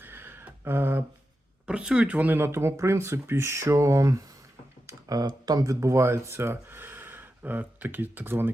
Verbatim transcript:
Працюють вони на тому принципі, що там відбувається такий так званий